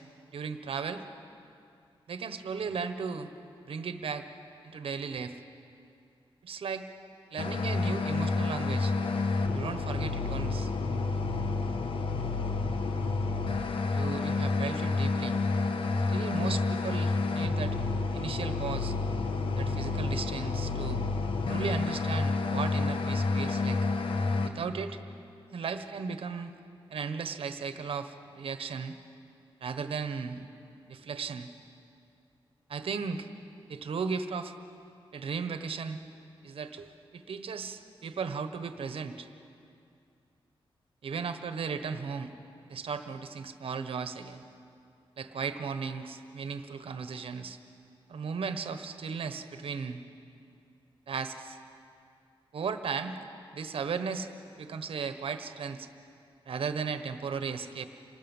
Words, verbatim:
during travel, they can slowly learn to bring it back into daily life. It's like learning a new emotional language. You don't forget it once, you, you have felt it deeply. Still, most people need that initial pause, that physical distance to truly understand what inner peace feels like. Without it, life can become an endless life cycle of reaction rather than reflection. I think the true gift of a dream vacation is that it teaches people how to be present. Even after they return home, they start noticing small joys again, like quiet mornings, meaningful conversations, or moments of stillness between tasks. Over time, this awareness becomes a quiet strength rather than a temporary escape.